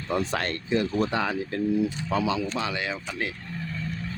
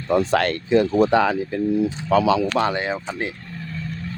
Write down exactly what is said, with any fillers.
ตอนใส่เครื่องคูโบต้านี่เป็นความหวังของบ้านแล้วคันนี้